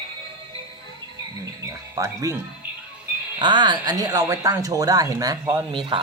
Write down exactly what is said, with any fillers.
นะไปวิ่งอ่าอันนี้เราไว้ตั้งโชว์ได้เห็นไหมเพราะมีฐาน